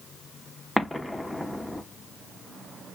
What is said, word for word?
(no speech)